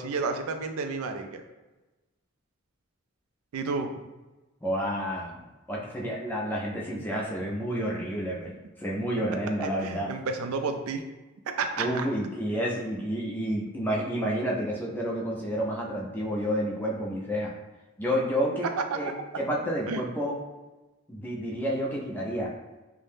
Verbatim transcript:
Sí, así también de mí, marica. ¿Y tú? Guau. Guau, que sería, la, la gente sin cejas se ve muy horrible, güey. Se ve muy horrenda, la verdad. Empezando por ti. Uy, y es, y, y, y imagínate que eso es de lo que considero más atractivo yo de mi cuerpo, mi ceja. Yo, yo, ¿qué, qué, qué parte del cuerpo di- diría yo que quitaría?